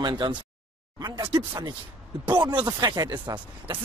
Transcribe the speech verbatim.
Ganz Mann, das gibt's doch nicht. Eine bodenlose Frechheit ist das. Das